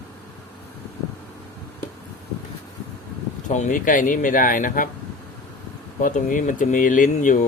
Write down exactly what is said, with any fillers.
ช่องนี้ใกล้นี้ไม่ได้นะครับเพราะตรงนี้มันจะมีลิ้นอยู่